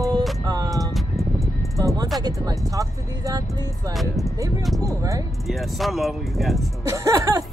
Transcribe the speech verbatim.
Um, but once I get to like talk to these athletes, like yeah. they real cool, right? Yeah, some of them you got some.